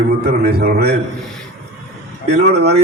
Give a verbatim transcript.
முத்தரமேஸ்வரர் என்னோட